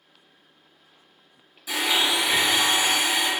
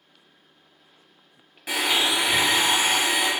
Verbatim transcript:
(no speech)